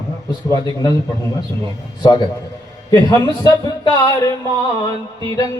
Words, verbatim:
उसके बाद एक नज़्म पढ़ूंगा, सुनिएगा। स्वागत है कि हम सब कारमान तिरंगा